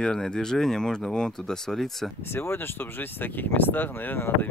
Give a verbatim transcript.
Верное движение, можно вон туда свалиться. Сегодня, чтобы жить в таких местах, наверное, надо